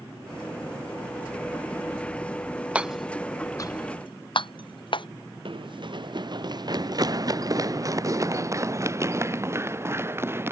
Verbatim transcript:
(no speech)